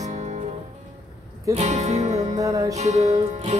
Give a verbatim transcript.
It's the feeling that I should have